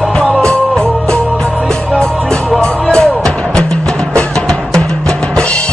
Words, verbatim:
(no speech)